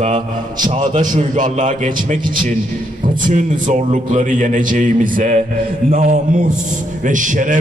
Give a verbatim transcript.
Çağdaş uygarlığa geçmek için bütün zorlukları yeneceğimize namus ve şeref